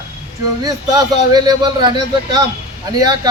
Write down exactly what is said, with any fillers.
चोवीस तास अवेलेबल राहण्याचं काम आणि या